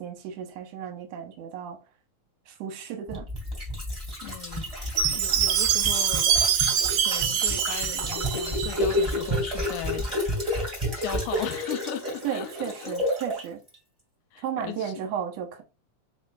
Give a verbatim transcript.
间其实才是让你感觉到舒适的。嗯，有有的时候可能对白人来讲，社交的时候是在消耗。对，确实确实，充满电之后就可